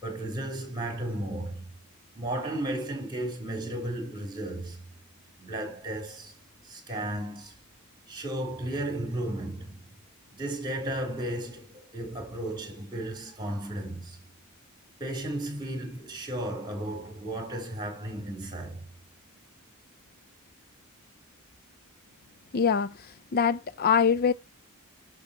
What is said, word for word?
but results matter more. Modern medicine gives measurable results. Blood tests, scans show clear improvement. This data based approach builds confidence. Patients feel sure about what is happening inside. Yeah, that Ayurvedic